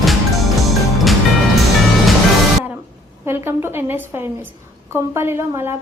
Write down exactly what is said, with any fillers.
Welcome to NS five news. కొంపల్లిలో మలా